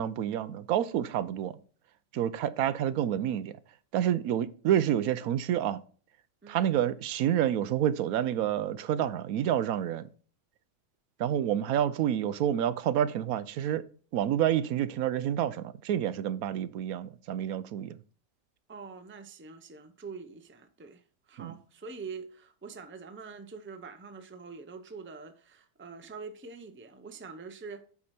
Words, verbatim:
不一样的，高速差不多，就是开大家开的更文明一点。但是有瑞士有些城区啊，他那个行人有时候会走在那个车道上，一定要让人。然后我们还要注意，有时候我们要靠边停的话，其实往路边一停就停到人行道上了，这一点是跟巴黎不一样的，咱们一定要注意了。哦，那行行，注意一下，对，好。嗯、所以我想着咱们就是晚上的时候也都住的呃稍微偏一点，我想着是